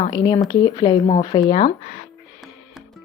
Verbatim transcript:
ഇനി നമുക്ക് ഈ ഫ്ലെയിം ഓഫ് ചെയ്യാം.